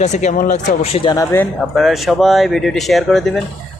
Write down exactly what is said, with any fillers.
কাছে কেমন লাগছে অবশ্যই জানাবেন। আপনারা সবাই ভিডিওটি শেয়ার করে দিবেন।